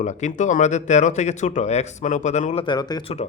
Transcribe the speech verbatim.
কিন্তু আমাদের তেরো থেকে ছোট, এক্স মানে উপাদানগুলো তেরো থেকে ছোট।